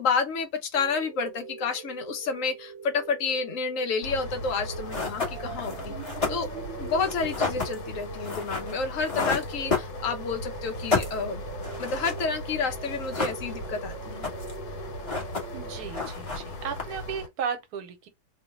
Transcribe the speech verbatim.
बाद में पछताना भी पड़ता है कि काश मैंने उस समय फटाफट ये निर्णय ले लिया होता तो आज तो मैं कहाँ की कहाँ होती। तो बहुत सारी चीज़ें चलती रहती हैं दिमाग में और हर तरह की आप बोल सकते हो कि अ, मतलब हर तरह की रास्ते में मुझे ऐसी ही दिक्कत आती है। जी, जी, जी। आपने अभी एक बात बोली कि